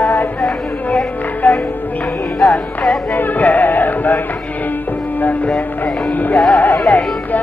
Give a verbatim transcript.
கட்டி அந்த